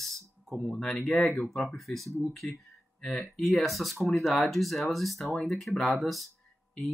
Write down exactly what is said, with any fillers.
como o nine gag, o próprio Facebook, é, e essas comunidades elas estão ainda quebradas